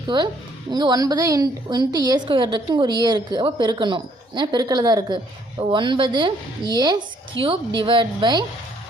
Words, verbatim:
Equal இங்கே ஒன்பது இன் into ஏ square இருக்குது, இங்கே ஒரு ஏ இருக்குது, அப்போ பெருக்கணும், ஏன்னா பெருக்கல் தான் இருக்குது. ஒன்பது ஏ க்யூப் டிவைட் பை